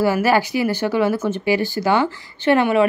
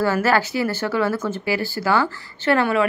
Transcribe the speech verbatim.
அது வந்து ஆக்சுவலி இந்த சர்க்கிள் வந்து கொஞ்சம் பெருசு தான். ஸோ நம்மளோட